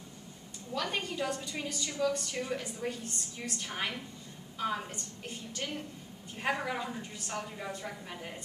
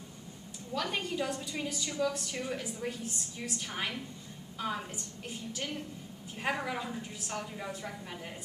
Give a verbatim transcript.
One thing he does between his two books, too, is the way he skews time. Um, it's, if you didn't, if you haven't read one hundred Years of Solitude, I would recommend it. It's